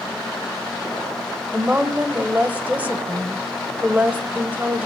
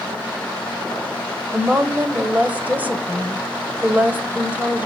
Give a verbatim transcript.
Among men, the less disciplined, the less intelligent